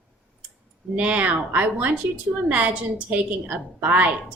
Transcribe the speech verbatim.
Now, I want you to imagine taking a bite